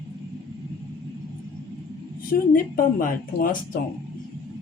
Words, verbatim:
Ce n'est pas mal pour l'instant.